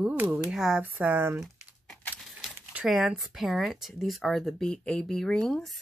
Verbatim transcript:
Ooh, we have some transparent. These are the B A B rings.